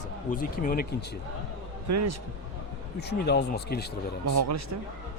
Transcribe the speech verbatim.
o'zi ikki ming o'n ikkinchi yil. Pulini uch ming dan ozmas kelishtirib beramiz. Baho qilishdimi?